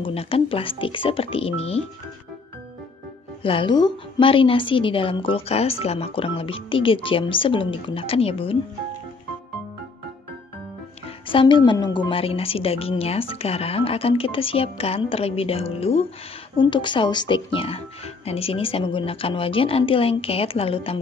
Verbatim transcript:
menggunakan plastik seperti ini. Lalu, marinasi di dalam kulkas selama kurang lebih tiga jam sebelum digunakan ya Bun. Sambil menunggu marinasi dagingnya, sekarang akan kita siapkan terlebih dahulu untuk saus steaknya. Nah, di sini saya menggunakan wajan anti lengket, lalu tambah